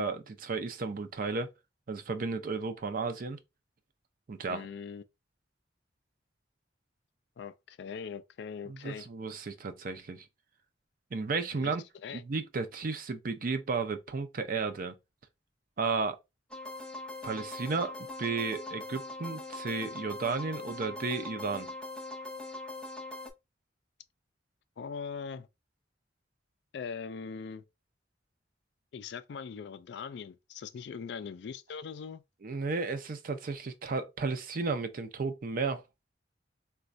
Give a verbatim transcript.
ja, die zwei Istanbul-Teile, also verbindet Europa und Asien. Und ja, Hm, okay, okay, das okay. wusste ich tatsächlich. In welchem Nicht Land schlecht. liegt der tiefste begehbare Punkt der Erde? A. Palästina, B. Ägypten, C. Jordanien oder D. Iran? Oh, ähm, ich sag mal Jordanien. Ist das nicht irgendeine Wüste oder so? Nee, es ist tatsächlich Ta Palästina mit dem Toten Meer.